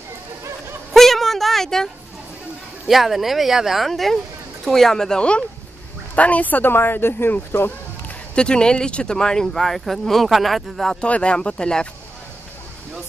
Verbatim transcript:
Goeiemorgen, Aiden. Ja, dhe neve, ja dhe Andi. Këtu jam edhe unë. Tani sa do marrë dhe hymë këtu të tuneli që të marrim varkët. Mu më kanë ardhur dhe ato edhe jam për telef.